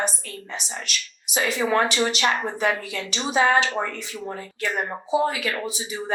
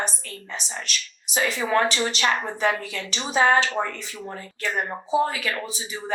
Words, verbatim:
us a message. So if you want to chat with them, you can do that. Or if you want to give them a call, you can also do